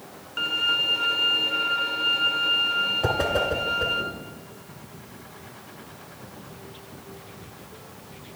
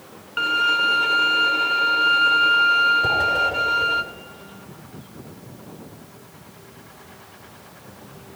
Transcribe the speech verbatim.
(no speech)